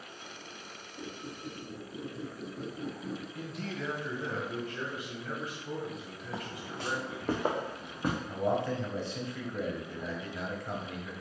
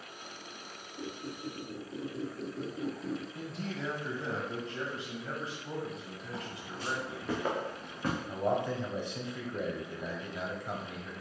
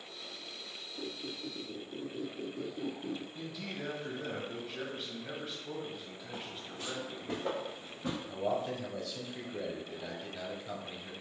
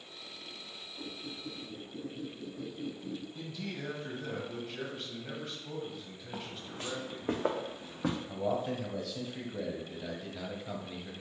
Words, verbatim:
Indeed, after that, Will Jefferson never spoke of his intentions directly. How often have I since regretted that I did not accompany her